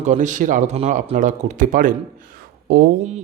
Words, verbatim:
গণেশের আরাধনা আপনারা করতে পারেন। ওম